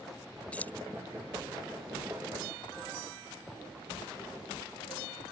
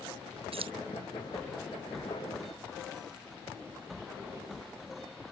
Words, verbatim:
(no speech)